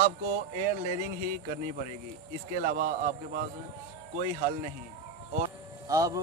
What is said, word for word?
आपको air layering ही करनी पड़ेगी, इसके अलावा आपके पास कोई हल नहीं। और आप